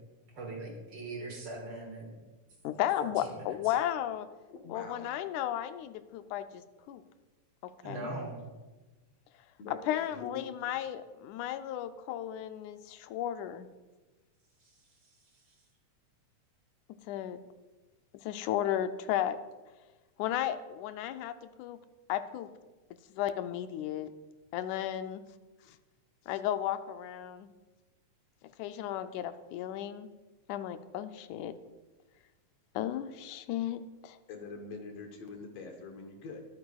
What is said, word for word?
That wa- wow. Well, when I know I need to poop, I just poop. Okay. No. Apparently, my my little colon is shorter. It's a it's a shorter tract. When I when I have to poop, I poop. It's like immediate, and then I go walk around. Occasionally, I'll get a feeling. I'm like, oh shit, oh shit. And then a minute or two in the bathroom, and you're good.